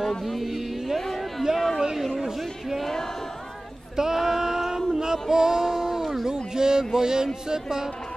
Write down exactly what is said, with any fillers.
Mogile białej róży kwiat, tam na polu, gdzie w wojence padł.